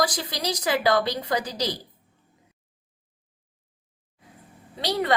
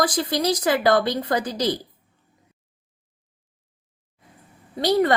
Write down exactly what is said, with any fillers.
She finished her daubing for the day. Meanwhile,